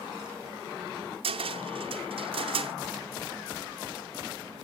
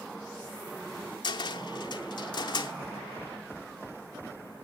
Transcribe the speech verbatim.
(no speech)